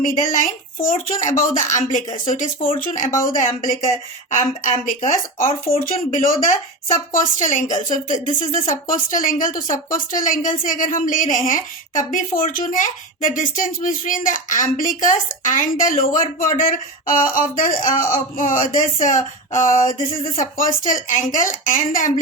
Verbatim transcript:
middle line, fortune above the umbilicus. So it is fortune above the umbilicus, um, umbilicus or fortune below the subcostal angle. So if the, this is the subcostal angle, तो subcostal angle से अगर हम ले रहे हैं तब भी fortune है. The distance between the umbilicus and the lower border uh, of the uh, of uh, this uh, uh, this is the subcostal angle and the umbilicus